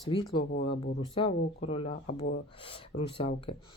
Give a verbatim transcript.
світлого, або русявого короля, або русявки.